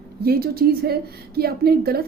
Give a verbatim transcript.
ये जो चीज़ है कि आपने गलत